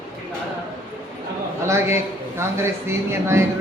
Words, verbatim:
అలాగే కాంగ్రెస్ సీనియర్ నాయకులు